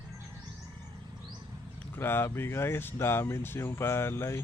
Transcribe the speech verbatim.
Grabe guys, damage yung palay.